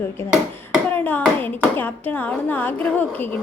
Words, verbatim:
ചോദിക്കുന്നത്. പറയുന്നുണ്ട് ആ എനിക്ക് ക്യാപ്റ്റൻ ആവണമെന്ന് ആഗ്രഹമൊക്കെ ഉണ്ട്,